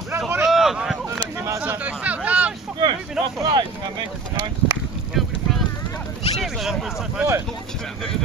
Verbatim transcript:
Moving off. Right. Seriously.